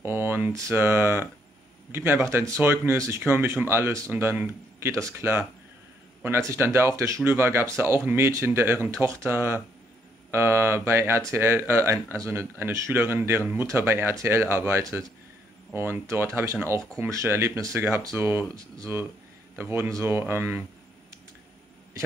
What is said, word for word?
und äh, gib mir einfach dein Zeugnis, ich kümmere mich um alles und dann geht das klar. Und als ich dann da auf der Schule war, gab es da auch ein Mädchen, deren Tochter äh, bei R T L, äh, ein, also eine, eine Schülerin, deren Mutter bei R T L arbeitet. Und dort habe ich dann auch komische Erlebnisse gehabt, so, so da wurden so, ähm,